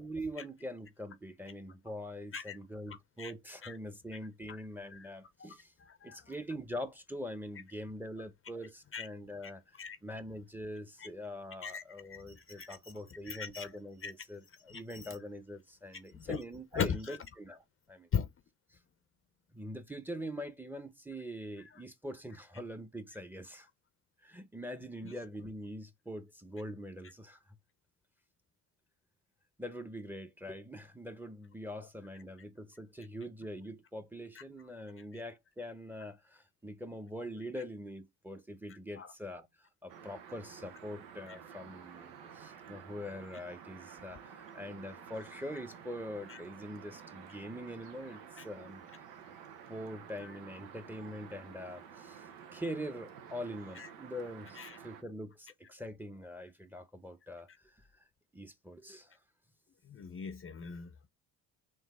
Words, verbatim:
everyone can compete. I mean, boys and girls both in the same team, and uh, it's creating jobs too. I mean, game developers and uh, managers. Uh, or if you talk about the event organizers, event organizers, and it's an entire industry now. I mean, in the future, we might even see esports in Olympics. I guess. Imagine India winning esports gold medals. That would be great, right? That would be awesome. And uh, with such a huge uh, youth population, uh, India can uh, become a world leader in esports if it gets uh, a proper support uh, from whoever uh, it is. Uh, and uh, for sure, esport isn't just gaming anymore. It's um, sport, I mean, entertainment, and uh, career all in one. The future looks exciting uh, if you talk about uh, esports. Yes, I mean,